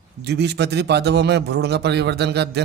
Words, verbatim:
द्विबीजपत्री पादपों में भ्रूण का परिवर्तन का अध्ययन